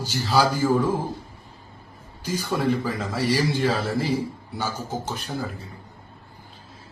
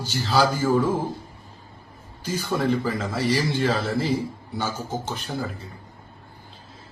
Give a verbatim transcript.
జిహాదీయోడు తీసుకొని వెళ్ళిపోయిండన్నా ఏం చేయాలని నాకు ఒక క్వశ్చన్ అడిగాడు.